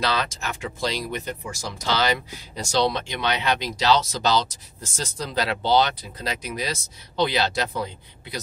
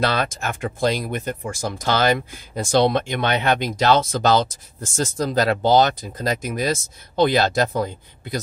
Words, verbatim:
not after playing with it for some time. And so am I having doubts about the system that I bought and connecting this? Oh yeah, definitely, because